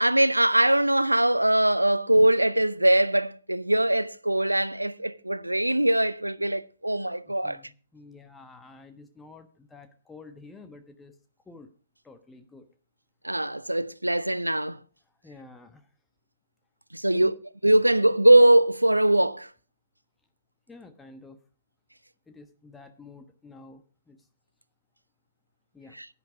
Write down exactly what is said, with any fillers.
I mean, I, I don't know how uh, uh, cold it is there, but here it's cold, and if it would rain here, it will be like, oh my god. Mhm. Yeah, it is not that cold here, but it is cool, totally good. Uh, so it's pleasant now. Yeah. So So you you can go, go for a walk. yeah, kind of. It is that mood now. It's yeah.